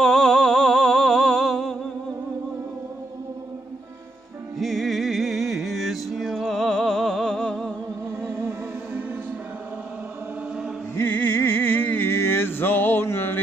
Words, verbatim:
He's young. He is only